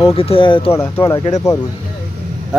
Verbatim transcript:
ਉਹ ਕਿੱਥੇ ਹੈ ਤੁਹਾਡਾ ਤੁਹਾਡਾ ਕਿਹੜੇ ਭਾਰੂ?